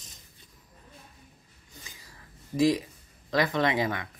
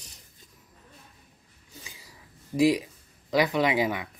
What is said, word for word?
di level yang enak.